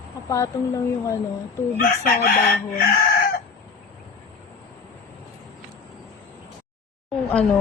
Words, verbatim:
Kapatong lang yung ano, tubig sa dahon. Yung ano,